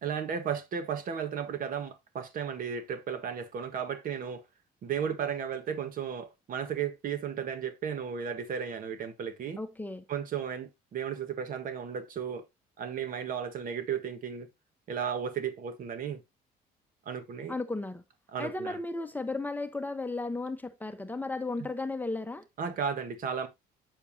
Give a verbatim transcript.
ఎలా అంటే first first time వెళ్తున్నప్పుడు కదా! ఫస్ట్ టైమ్ అండి ట్రిప్ ఇలా ప్లాన్ చేసుకోవడం. కాబట్టి నేను దేవుడి పరంగా వెళ్తే కొంచెం మనసుకి పీస్ ఉంటదని చెప్పి నేను ఇలా డిసైడ్ అయ్యాను ఈ టెంపుల్‌కి. ఓకే. కొంచెం ఎన్ దేవుడిని చూసి ప్రశాంతంగా ఉండొచ్చు. అన్ని మైండ్‌లో ఆలోచనలు నెగెటివ్ థింకింగ్ ఇలా ఓసీడీ పోతుందని అనుకుని అనుకున్నారు. అయితే మరి అనుకున్నాను. మీరు శబరిమలై కూడా వెళ్ళాను అని చెప్పారు కదా! మరది ఒంటరిగానే వెళ్లారా? ఆ! కాదండి. చాలా